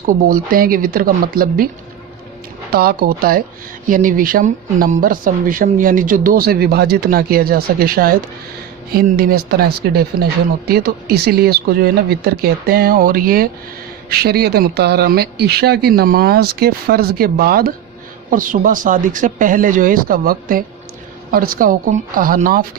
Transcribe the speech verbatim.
को बोलते हैं कि वितर का मतलब भी ताक होता है, यानी विषम नंबर, सम विषम यानी जो दो से विभाजित ना किया जा सके, शायद हिंदी में इस तरह इसकी डेफिनेशन होती है। तो इसीलिए इसको जो है ना वितर कहते हैं। और ये शरीयत मुताहरा में इशा की नमाज के फ़र्ज़ के बाद और सुबह सादिक से पहले जो है इसका वक्त है। और इसका हुक्म अहनाफ